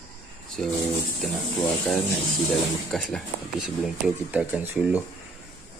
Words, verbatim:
So kita nak keluarkan I C dalam bekas lah. Tapi sebelum tu kita akan suluh